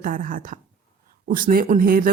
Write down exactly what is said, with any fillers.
रहा था। उसने उन्हें